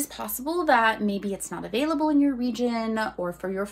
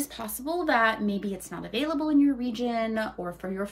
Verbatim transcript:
It's possible that maybe it's not available in your region or for your